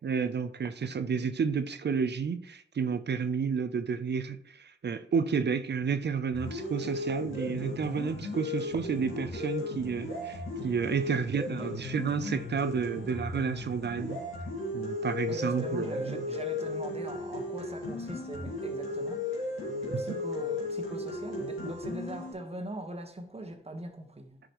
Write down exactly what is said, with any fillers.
Heu, donc, heu, c'est ça, des études de psychologie qui m'ont permis là de devenir, heu, au Québec, un intervenant psychosocial. Les intervenants psychosociaux, c'est des personnes qui, heu, qui, heu, interviennent dans différents secteurs de de la relation d'aide. Heu, par exemple, J'a heu j'a j'allais te demander en en quoi ça consiste e exactement? Psycho psychosocial? D donc c'est des intervenants en relation quoi? J'ai pas bien compris.